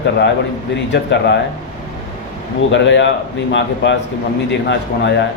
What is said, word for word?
कर रहा है, बड़ी मेरी इज्जत कर रहा है। वो घर गया अपनी माँ के पास कि मम्मी देखना आज कौन आया है।